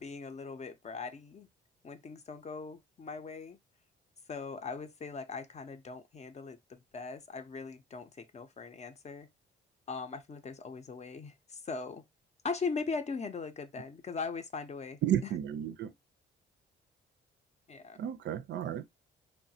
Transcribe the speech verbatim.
being a little bit bratty when things don't go my way. So I would say like I kind of don't handle it the best. I really don't take no for an answer. Um, I feel like there's always a way. So actually, maybe I do handle it good then because I always find a way. There you go. Yeah. Okay. All right.